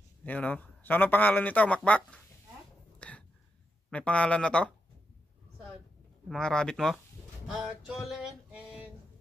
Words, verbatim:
Yun o. So anong pangalan nito, Makbak? May pangalan na to? Saan? Mga rabbit mo? Uh, Cholen and